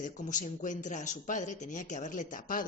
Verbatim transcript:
de cómo se encuentra a su padre, tenía que haberle tapado